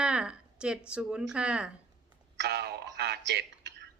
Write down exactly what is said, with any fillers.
เจ็ดศูนย์ค่ะเก้าห้าเจ็ด